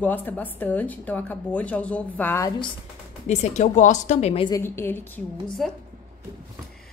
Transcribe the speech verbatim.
gosta bastante, então acabou, ele já usou vários. Desse aqui eu gosto também, mas ele, ele que usa.